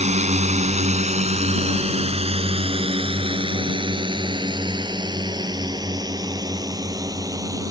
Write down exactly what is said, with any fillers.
(no speech)